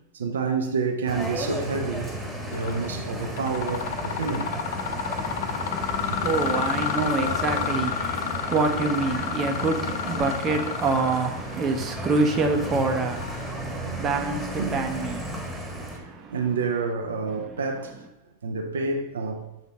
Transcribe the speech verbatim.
Sometimes they can be so heavy, and almost overpower human. Oh, I know exactly what you mean. A good bucket uh, is crucial for a balanced banh mi. And their uh, pet and their pet uh,